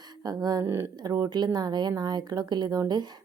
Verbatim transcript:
റോഡിൽ നിറയെ നായ്ക്കളൊക്കെ ഉള്ളതുകൊണ്ട്